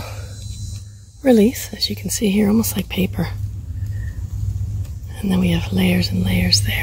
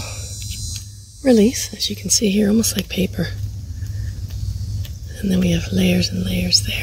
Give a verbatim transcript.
release, as you can see here, almost like paper. And then we have layers and layers there.